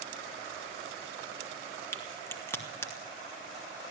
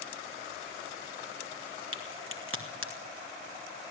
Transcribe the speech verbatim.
(no speech)